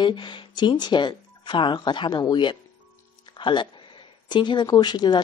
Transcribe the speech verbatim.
金钱反而和他们无缘。好了，今天的故事就到